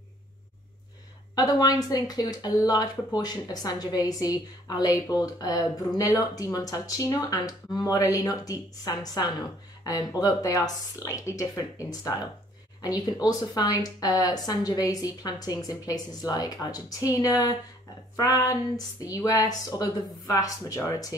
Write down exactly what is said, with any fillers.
Other wines that include a large proportion of Sangiovese are labelled uh, Brunello di Montalcino and Morellino di Sansano, um, although they are slightly different in style. And you can also find uh, Sangiovese plantings in places like Argentina, uh, France, the U S, although the vast majority